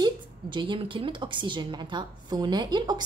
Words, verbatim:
جايه من كلمه اكسجين، معناتها ثنائي الاكسجين.